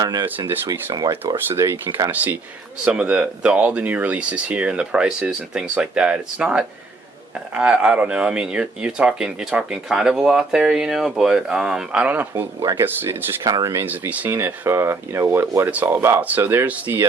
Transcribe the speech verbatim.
notes in this week's on White Dwarf. So there you can kind of see some of the, the all the new releases here and the prices and things like that. It's not, I, I don't know. I mean, you're you're talking you're talking kind of a lot there, you know. But um, I don't know. Well, I guess it just kind of remains to be seen if uh, you know what what it's all about. So there's the. Uh,